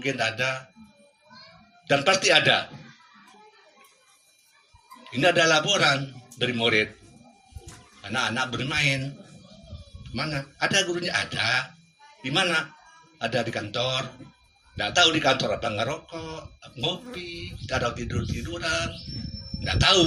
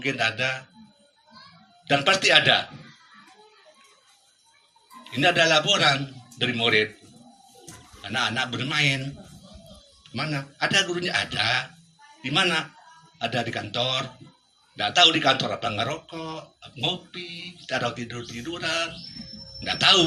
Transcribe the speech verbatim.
mungkin ada, dan pasti ada. Ini ada laporan dari murid, anak-anak bermain. Mana? Ada gurunya? Ada. Di mana? Ada di kantor. Nggak tahu di kantor apa ngerokok, ngopi, kita ada tidur-tiduran. Nggak tahu.